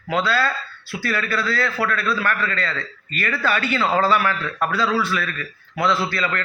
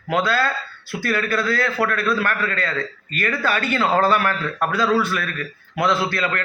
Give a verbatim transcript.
மொதல் சுத்தியில் எடுக்கிறது ஃபோட்டோ எடுக்கிறது மேட்ரு கிடையாது, எடுத்து அடிக்கணும், அவ்வளோதான் மேட்ரு. அப்படி தான் ரூல்ஸில் இருக்குது. மொதல் சுத்தியில் போய்